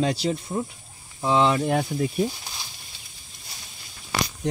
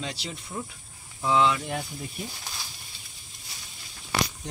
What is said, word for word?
Matured fruit. और यहाँ से देखिए